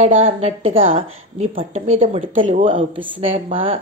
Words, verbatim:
అన్నట్టుగా నీ పట్టు మీద ముడతలు అవుపిస్తున్నాయమ్మా